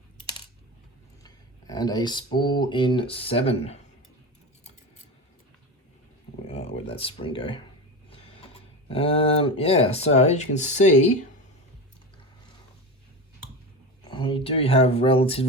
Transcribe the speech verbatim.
And a spool in seven. Oh, where'd that spring go? Um, yeah, so as you can see, we do have relative